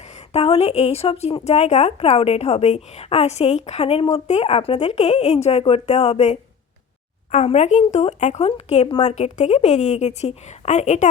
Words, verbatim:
তাহলে এই সব জায়গা ক্রাউডেড হবেই, আর সেইখানের মধ্যে আপনাদেরকে এনজয় করতে হবে। আমরা কিন্তু এখন কেপ মার্কেট থেকে বেরিয়ে গেছি, আর এটা